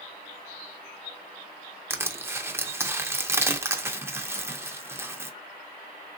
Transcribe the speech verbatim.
(no speech)